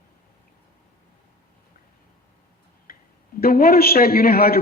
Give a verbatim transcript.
The watershed unit hydro